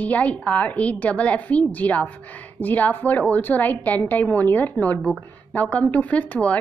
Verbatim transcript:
G I R A F F E, giraffe. Giraffe word also write ten time on your notebook. Now come to fifth word.